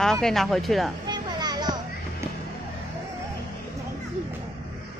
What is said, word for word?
好，可以拿回去了。可以回来了。